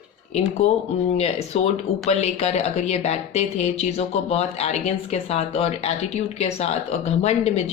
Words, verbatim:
इनको सोड ऊपर लेकर अगर ये बैठते थे चीज़ों को बहुत एरोगेंस के साथ और एटीट्यूड के साथ और घमंड में